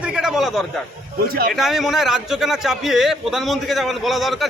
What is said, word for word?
এটা বলা দরকার বলছি, এটা আমি মনে হয় রাজ্যকে না চাপিয়ে প্রধানমন্ত্রীকে বলা দরকার